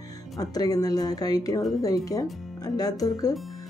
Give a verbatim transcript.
അത്രയ്ക്ക് നല്ലതാണ്. കഴിക്കുന്നവർക്ക് കഴിക്കാം, അല്ലാത്തവർക്ക്